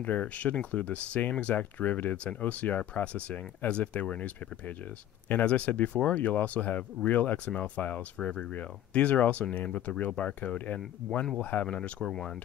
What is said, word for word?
should include the same exact derivatives and O C R processing as if they were newspaper pages. And as I said before, you'll also have real X M L files for every reel. These are also named with the real barcode, and one will have an underscore one